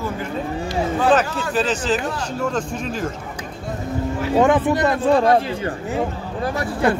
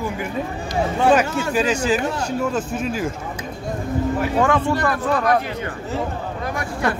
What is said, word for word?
on birini. Bırak git veresiye bir. Şimdi orada sürünüyor. Ora buradan zor abi.